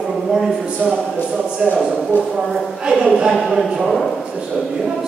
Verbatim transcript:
From the morning for sun up to the sunset, I was a poor farmer. I had no time to learn Torah. I said, so, you know,